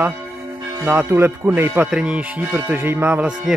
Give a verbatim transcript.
na tu lebku nejpatrnější, protože ji má vlastně